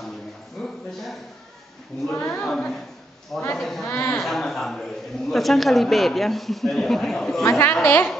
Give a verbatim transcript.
ไม่ใช่มุ้งลดที่ความเนี่ยห้าสิบห้าช่างมาทำเลยแต่ช่างคาลิเบรตยังมาช่างเด้